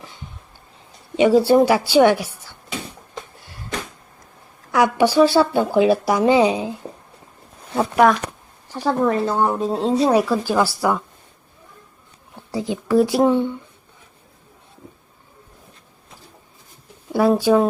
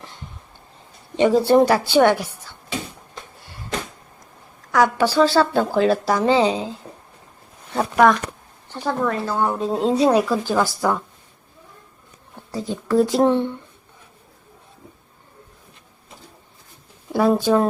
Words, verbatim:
여기 좀 다 치워야겠어. 아빠 설사병 걸렸다며. 아빠 설사병 걸린 동안 우리는 인생 네컷 찍었어. 어떻게 예쁘징. 난 지금